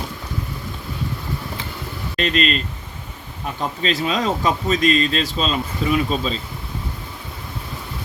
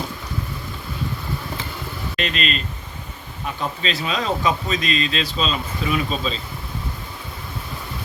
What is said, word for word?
ఇది ఆ కప్పుకి వేసిన ఒక కప్పు ఇది ఇది వేసుకోవాలమ్మ తురిమిన కొబ్బరి.